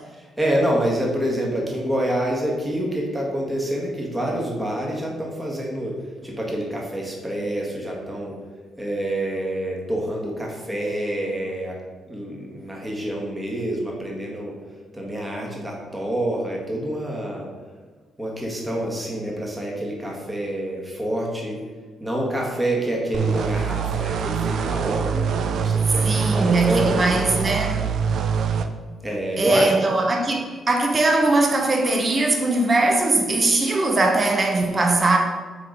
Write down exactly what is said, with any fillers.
É, não, mas é, por exemplo, aqui em Goiás, aqui o que está acontecendo é que vários bares já estão fazendo, tipo aquele café expresso, já estão é, torrando o café é, na região mesmo, aprendendo também a arte da torra, é toda uma, uma questão assim, né, para sair aquele café forte, não o café que é aquele da garrafa, né, aquele feito na hora, né, você fecha a Sim, daquele torra. mais, né? É, eu É, acho. então, aqui, aqui tem algumas cafeterias com diversos estilos até, né, de passar